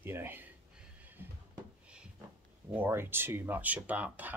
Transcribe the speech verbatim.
you know, worry too much about